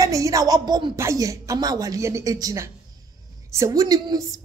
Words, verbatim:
ne yina wa bompa ye ama awale ne ejina se woni